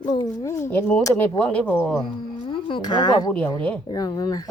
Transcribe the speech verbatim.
เห็ดหมูจะไม่พวงเด้อพ่อขาพ่อผู้เดียวเด้น้องมึงนะ